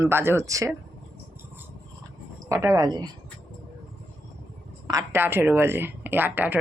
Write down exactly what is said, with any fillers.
বাজে হচ্ছে কটা বাজে আটটা আঠেরো বাজে এই আটটা আঠেরো